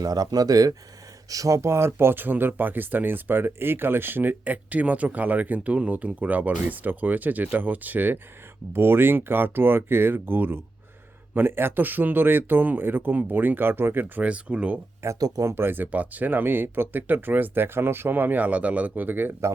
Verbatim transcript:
আর আপনাদের সবার পছন্দের পাকিস্তানি ইন্সপায়ার্ড এই কালেকশনের একটি মাত্র কালারে কিন্তু নতুন করে আবার রিস্টক হয়েছে, যেটা হচ্ছে বোরিং কাটওয়ার্কের গুরু। মানে এত সুন্দর এরকম এরকম বোরিং কাটওয়ার্কের ড্রেসগুলো এত কম প্রাইসে পাচ্ছেন। আমি প্রত্যেকটা ড্রেস দেখানোর সময় আমি আলাদা আলাদা করে দাম